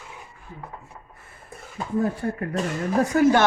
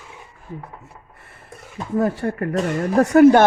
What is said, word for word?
कितना अच्छा कलर है, लहसुन डाल